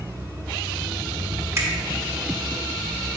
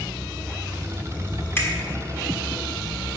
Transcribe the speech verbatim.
(no speech)